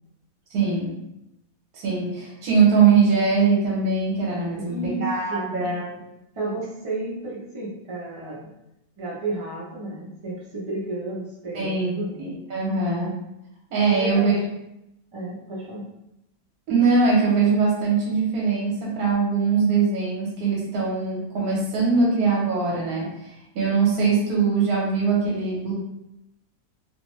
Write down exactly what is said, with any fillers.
Sim, sim. Tinha o Tom e Jerry também, que era na mesma Isso. pegada. Estavam sempre, sim, ah, gato e rato, né? Sempre se brigando, se pegando. Sempre. Aham. É, eu vejo. É, é, pode falar. Não, é que eu vejo bastante diferença para alguns desenhos que eles estão começando a criar agora, né? Eu não sei se tu já viu aquele